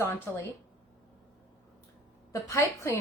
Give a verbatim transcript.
horizontally. The pipe cleaner